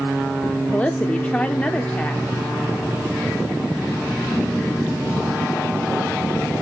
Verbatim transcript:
Felicity tried another tack.